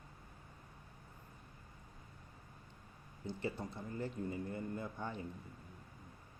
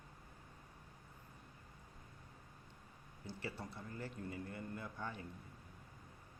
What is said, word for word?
เป็นเกล็ดทองคำเล็กๆอยู่ในเนื้อเนื้อผ้าอย่างนี้